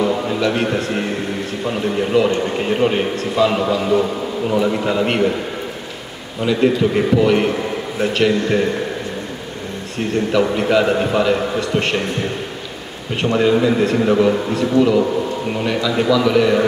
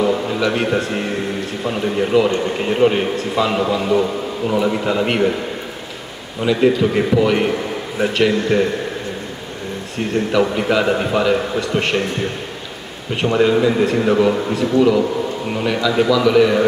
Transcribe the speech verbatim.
Nella vita si, si fanno degli errori, perché gli errori si fanno quando uno la vita la vive. Non è detto che poi la gente eh, si senta obbligata di fare questo scempio. Perciò materialmente, sindaco, di sicuro non è, anche quando lei